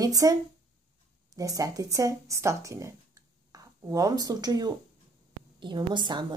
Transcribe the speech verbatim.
jedinice, desetice, stotine. A u ovom slučaju imamo samo